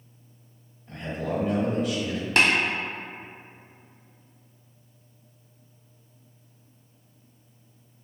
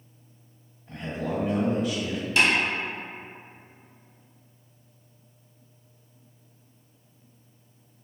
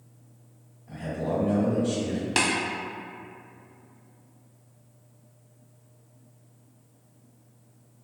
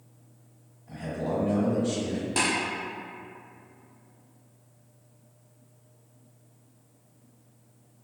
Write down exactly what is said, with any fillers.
I have long known that you